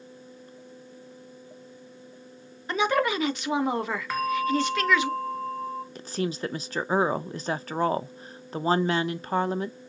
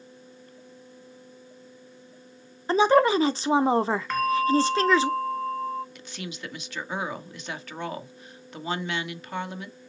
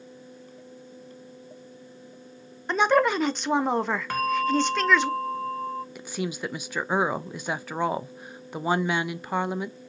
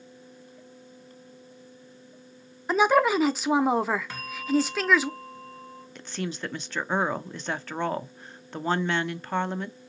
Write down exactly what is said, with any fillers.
Another man had swum over, and his fingers... It seems that Mister Earl is, after all, the one man in Parliament